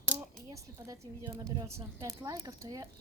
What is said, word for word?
то если под этим видео наберется пять лайков, то я